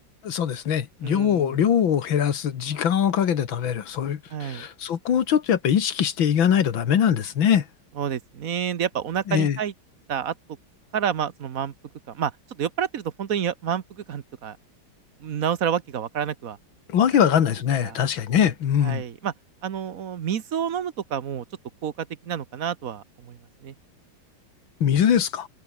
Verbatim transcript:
そうですね。量をうん。量を減らす、時間をかけて食べる、そういう、はい。そこをちょっとやっぱ意識していかないとダメなんですね。そうですね。で、やっぱお腹ええ。に入った後から、ま、その満腹感ま、ちょっと酔っ払ってるとほんとに、や満腹感とか、うん、なおさらわけが分からなくはわけわかんないすね、確かにね。うん。はい。ま、あの、水を飲むとかもちょっと効果的なのかなとは思いますね。水ですか？